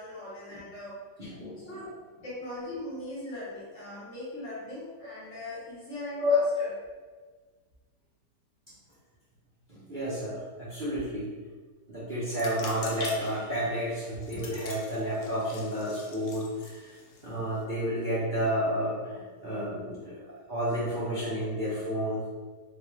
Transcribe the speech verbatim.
knowledge and uh, so technology makes learning uh, make learning and uh, easier and faster. Yes, sir, absolutely. The kids have now the lap- uh, tablets. They will have the laptops in the school. Uh, they will get the uh, um, all the information in their phone.